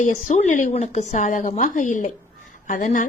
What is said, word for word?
சூழ்நிலை உனக்கு சாதகமாக இல்லை. அதனால்